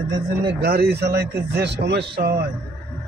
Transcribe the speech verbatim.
এদের জন্য গাড়ি চালাইতে যে সমস্যা হয়